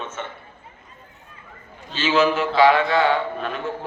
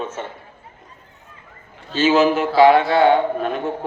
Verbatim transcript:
ಈ ಒಂದು ಕಾಳಗ ನನಗೂ